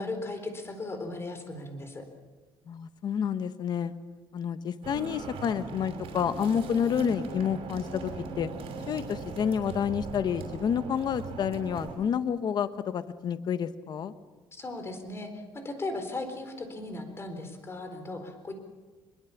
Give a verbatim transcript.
ある解決策が生まれやすくなるんです。ああ、そうなんですね。あの実際に社会の決まりとか暗黙のルールに疑問を感じた時って、周囲と自然に話題にしたり、自分の考えを伝えるにはどんな方法が角が立ちにくいですか？そうですね。まあ、例えば最近ふと気になったんですかなど、こう